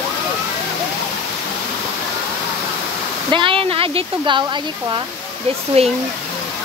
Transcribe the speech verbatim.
Dan ayan na ajay tugaw, ajay kwa, ajay swing.